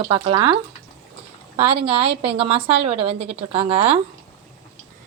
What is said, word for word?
பார்க்கலாம். பாருங்கள், இப்போ எங்கள் மசால் வடை வந்துக்கிட்டு இருக்காங்க.